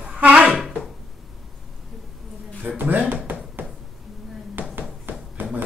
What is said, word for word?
하이 백분의